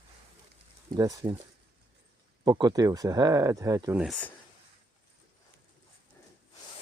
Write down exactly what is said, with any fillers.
Десь він покотився геть-геть униз.